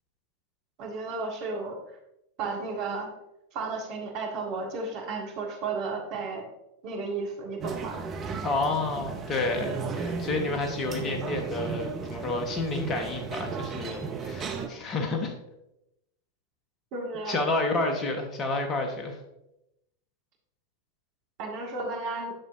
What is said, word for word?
我觉得我室友把那个发到群里艾特我，就是暗戳戳的在那个意思，你懂吗？哦，对，所以你们还是有一点点的怎么说心灵感应吧，就是就是想到一块儿去了，想到一块儿去了。反正说大家